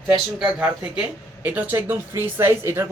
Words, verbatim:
Fashion কা ঘাট থেকে। এটা হচ্ছে একদম ফ্রি সাইজ, এটার